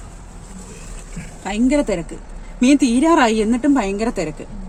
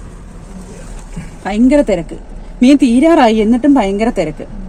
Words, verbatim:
ഭയങ്കര തിരക്ക്. മീൻ തീരാറായി എന്നിട്ടും ഭയങ്കര തിരക്ക്.